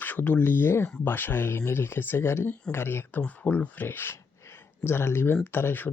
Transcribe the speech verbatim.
শুধু নিয়ে বাসায় এনে রেখেছে গাড়ি গাড়ি একদম ফুল ফ্রেশ। যারা নেবেন তারাই শুধু